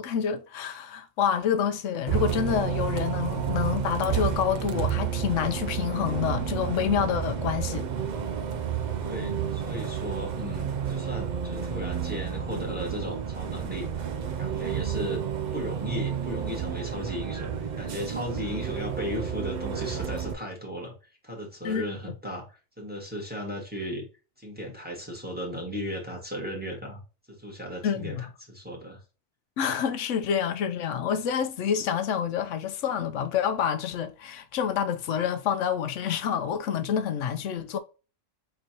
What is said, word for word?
感觉，哇，这个东西如果真的有人能能达到这个高度，还挺难去平衡的这个微妙的关系。对，所以说，嗯，就算就突然间获得了这种超能力，感觉也是不容易，不容易成为超级英雄。感觉超级英雄要背负的东西实在是太多了，他的责任很大，真的是像那句经典台词说的“能力越大，责任越大”，蜘蛛侠的经典台词说的。是这样，是这样。我现在仔细想想，我觉得还是算了吧，不要把就是这么大的责任放在我身上了，我可能真的很难去做